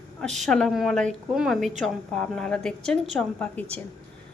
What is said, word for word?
আসসালামু আলাইকুম, আমি চম্পা, আপনারা দেখছেন চম্পা কিচেন।